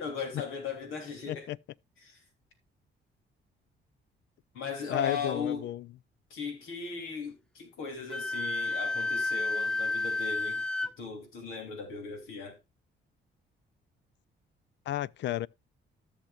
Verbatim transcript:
Eu gosto de saber da vida alheia. Mas Ah, é é, bom, é o bom. que, que, que coisas assim aconteceu na vida dele que tu, que tu lembra da biografia? Ah, cara.